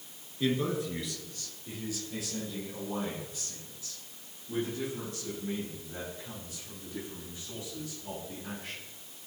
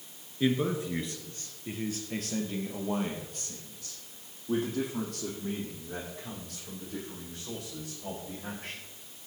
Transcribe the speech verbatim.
In both uses, it is a sending away, it seems, with the difference of meaning that comes from the differing sources of the action.